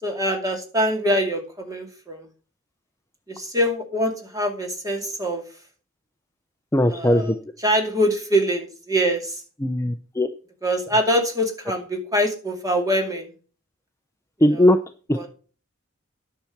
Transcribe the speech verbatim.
So I understand where you're coming from. You still want to have a sense of My childhood. um, childhood feelings, yes, Mm, yeah. because adulthood can be quite overwhelming, you It's know. not. It's, But